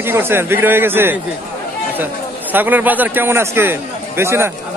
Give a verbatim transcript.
কি করছেন? বিক্রি হয়ে গেছে। আচ্ছা, ছাগলের বাজার কেমন আজকে? বেশি না?